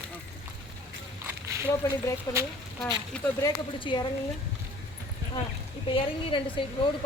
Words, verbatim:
Slow பண்ணி break பண்ணுங்க. ஆ இப்போ பிரேக்கை பிடிச்சி இறங்குங்க. ஆ இப்போ இறங்கி ரெண்டு சைடு ரோடு